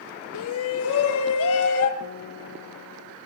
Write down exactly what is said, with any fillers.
(no speech)